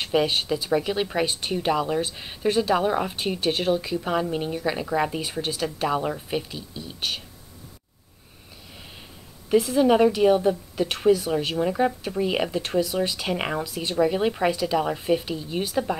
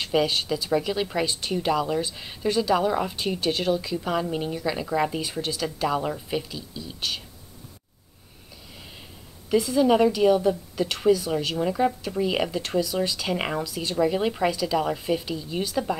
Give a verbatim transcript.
fish that's regularly priced two dollars. There's a dollar off two digital coupon, meaning you're going to grab these for just a dollar fifty each. This is another deal, the, the Twizzlers. You want to grab three of the Twizzlers ten ounce. These are regularly priced a dollar fifty. Use the buy